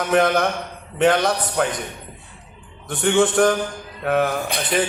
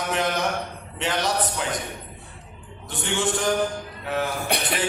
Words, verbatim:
मिळाला मिळालाच पाहिजे. दुसरी गोष्ट असे